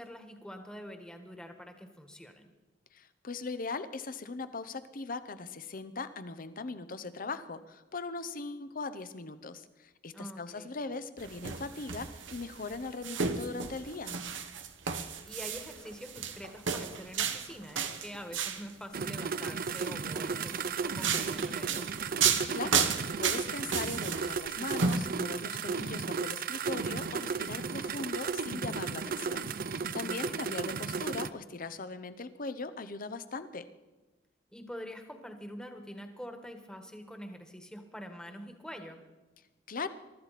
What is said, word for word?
hacerlas y cuánto deberían durar para que funcionen? Pues lo ideal es hacer una pausa activa cada sesenta a noventa minutos de trabajo, por unos cinco a diez minutos. Estas Ok. pausas breves previenen fatiga y mejoran el rendimiento durante el día. Y hay ejercicios discretos para hacer en la oficina, es que a veces no es fácil levantarse o moverse como que Claro, puedes pensar en levantar las manos, mover los tobillos bajo el escritorio o respirar profundo sin llamar la atención. También cambiar de postura o estirar suavemente el cuello ayuda bastante. ¿Y podrías compartir una rutina corta y fácil con ejercicios para manos y cuello? Claro,